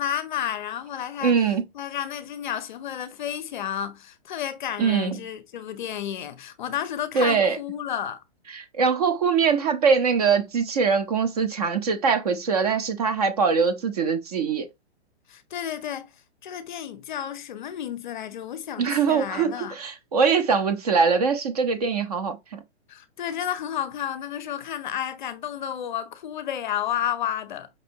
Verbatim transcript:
妈妈，然后后来他嗯他让那只鸟学会了飞翔，特别感人。嗯，这这部电影，我当时都看对。哭了。然后后面他被那个机器人公司强制带回去了，但是他还保留自己的记忆。对对对，这个电影叫什么名字来着？我想不起来了。我也想不起来了，但是这个电影好好看。对，真的很好看，我那个时候看的，哎呀，感动的我哭的呀，哇哇的。